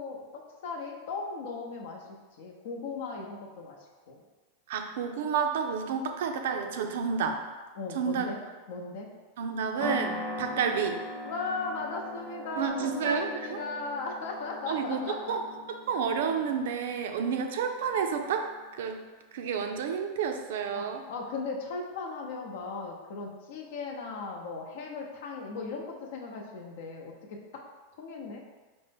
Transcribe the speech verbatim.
또 떡살이 떡 넣으면 맛있지. 고구마 이런 것도 맛있고. 아, 고구마 떡 우동 떡하니까 딱 저 정답. 어, 정답. 뭔데? 뭔데? 정답은 닭갈비. 와, 맞았습니다. 맞췄어요? 축하드립니다. 어, 이거 조금, 조금 어려웠는데, 언니가 철판에서 딱, 그, 그게 완전 힌트였어요. 아, 근데 철판 하면 막 그런 찌개나 뭐 해물탕 뭐 이런 것도 생각할 수 있는데 어떻게 딱 통했네?